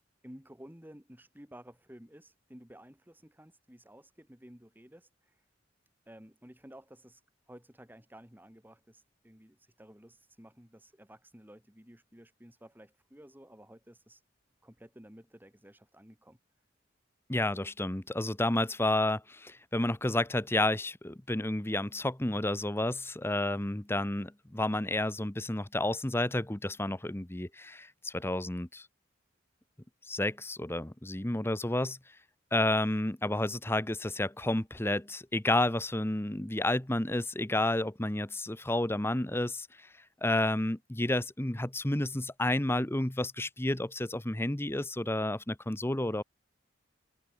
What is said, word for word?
im Grunde ein spielbarer Film ist, den du beeinflussen kannst, wie es ausgeht, mit wem du redest. Ähm, und ich finde auch, dass es heutzutage eigentlich gar nicht mehr angebracht ist, irgendwie sich darüber lustig zu machen, dass erwachsene Leute Videospiele spielen. Es war vielleicht früher so, aber heute ist es komplett in der Mitte der Gesellschaft angekommen. Ja, das stimmt. Also, damals war wenn man noch gesagt hat: „Ja, ich, äh, bin irgendwie am Zocken“ oder sowas, ähm, dann war man eher so 'n bisschen noch der Außenseiter. Gut, das war noch irgendwie zweitausendsechs oder sieben oder sowas. Ähm, aber heutzutage ist das ja komplett egal, was für 'n wie alt man ist, egal, ob man jetzt Frau oder Mann ist. Ähm, jeder ist irgend hat zumindest einmal irgendwas gespielt, ob's jetzt auf'm Handy ist oder auf 'ner Konsole oder